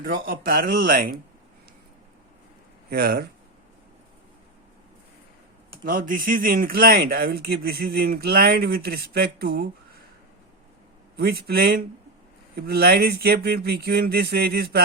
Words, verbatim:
Draw a parallel line here. Now this is inclined. I will keep this is inclined with respect to which plane. If the line is kept in P Q in this way, it is parallel.